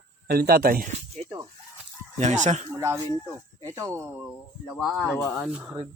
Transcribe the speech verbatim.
Alin tatay? Ito. Yung isa? Mulawin to. Ito, lawaan. Lawaan.